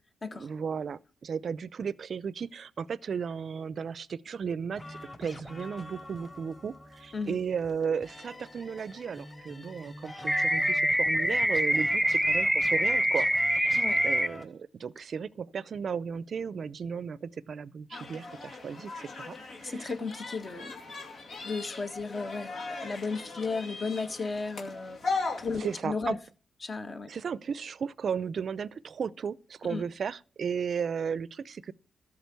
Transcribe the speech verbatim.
D'accord. Voilà, j'avais pas du tout les prérequis. En fait, heu, dans dans l'architecture, les maths pèsent vraiment beaucoup, beaucoup, beaucoup Mmh mh. et heu, ça, personne me l'a dit alors que bon, heu, quand, heu, tu remplis ce formulaire, heu, le but, c'est quand même qu'on s'oriente, quoi. Ouais. Heu, donc c'est vrai que moi, personne m'a orientée ou m'a dit: «Non, mais en fait, c'est pas la bonne filière que tu as choisie» et cetera. C'est très compliqué de de choisir, heu, ouais, la bonne filière, les bonnes matières, heu, pour le C'est métier de nos ça. En rêves. Cha ouais. c'est ça, en plus, je trouve qu'on nous demande un peu trop tôt ce qu'on veut Mmh. faire et heu, le truc, c'est que